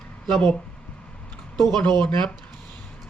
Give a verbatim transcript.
ระบบตู้คอนโทรลนะครับ